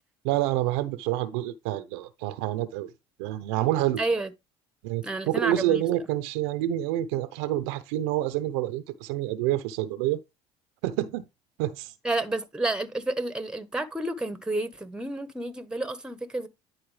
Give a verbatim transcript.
لا لا، انا بحب بصراحه الجزء بتاع ال- بتاع الحيوانات قوي، يعني معمول حلو. ايوه، يعني انا ممكن الاتنين الجزء عجبوني الاولاني ما بصراحه. كانش يعجبني قوي، يمكن اكتر حاجه بتضحك فيه ان هو اسامي الفضائيين تبقى اسامي ادويه في الصيدليه. بس لا لا بس لا الف- الف- ال- ال- البتاع كله كان كرييتيف. مين ممكن يجي في باله اصلا فكره